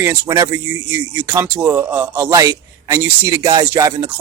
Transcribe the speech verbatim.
Whenever you, you, you come to a, a, a light and you see the guys driving the car